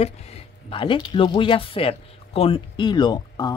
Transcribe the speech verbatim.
¿vale? Lo voy a hacer con hilo uh,